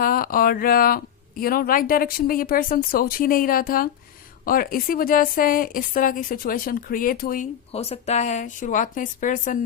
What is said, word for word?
और you know right direction में ये पर्सन सोच ही नहीं रहा था और इसी वजह से इस तरह की सिचुएशन क्रिएट हुई। हो सकता है शुरुआत में इस पर्सन